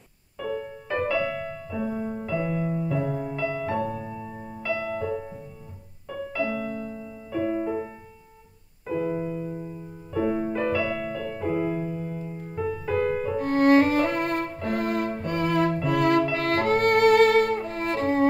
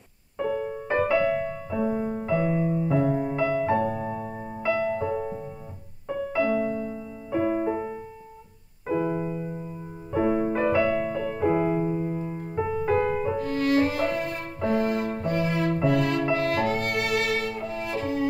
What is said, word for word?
(no speech)